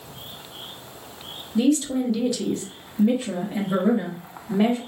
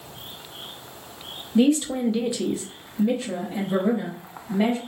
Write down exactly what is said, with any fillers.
These twin deities, Mitra and Varuna, measure